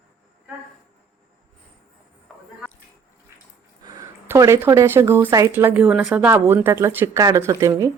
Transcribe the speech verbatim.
थोडे थोडे असे गहू साईडला घेऊन असं दाबून त्यातलं चिक काढत होते मी.